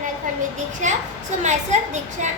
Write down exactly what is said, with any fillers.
घर में दीक्षा. So myself Diksha